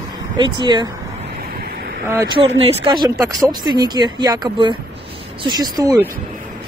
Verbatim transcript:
эти э, черные, скажем так, собственники якобы существуют.